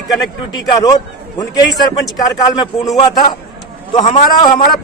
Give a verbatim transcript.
Connectivity का road उनके ही सरपंच कार्यकाल में पूर्ण हुआ था। तो हमारा हमारा